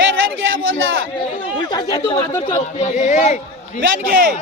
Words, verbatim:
बहन क्या बोल रहा उल्टा क्या तू माधुर चौथ बहन के